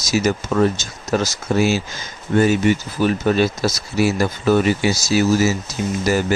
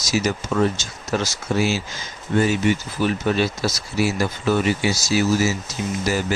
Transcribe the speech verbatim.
see the projector screen, very beautiful projector screen. The floor you can see wooden team, the